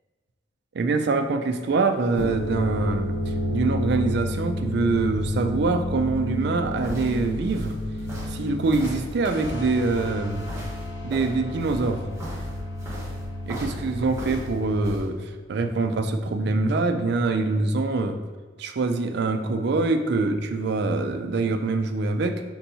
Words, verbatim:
Eh bien, ça raconte l'histoire euh, d'un- d'une organisation qui veut savoir comment l'humain allait vivre s'il coexistait avec des, euh, des, des dinosaures. Et qu'est-ce qu'ils ont fait pour euh, répondre à ce problème-là? Eh bien, ils ont euh, choisi un cow-boy que tu vas d'ailleurs même jouer avec.